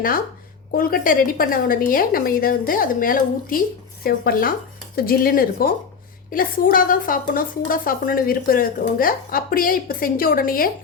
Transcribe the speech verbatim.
நான் கொழுக்கட்டை ரெடி பண்ண உடனே நம்ம இதை வந்து அது மேலே ஊற்றி சேவ் பண்ணலாம். ஸோ ஜில்லுன்னு இருக்கும். இல்லை சூடாக தான் சாப்பிட்ணும், சூடாக சாப்பிட்ணுன்னு விருப்பம் இருக்கவங்க அப்படியே இப்போ செஞ்ச உடனே